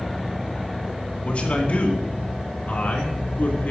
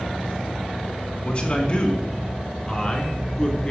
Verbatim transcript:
What should I do? I, who have